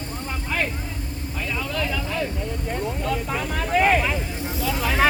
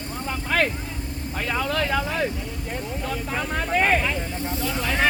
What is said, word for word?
ไปไปยาวเลยยาวเลยโดนตามมาดิโดนไหลมา